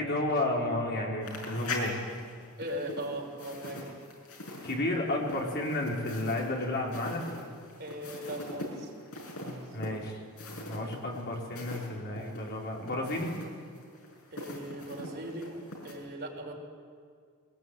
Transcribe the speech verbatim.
اللي هو يعني الهجوم. اه اه كبير اكبر سنا في اللعيبه اللي بيلعب معانا؟ لا خالص. ماشي، ما هوش اكبر سنا في اللعيبه اللي هو برازيلي؟ برازيلي؟ لا برضه.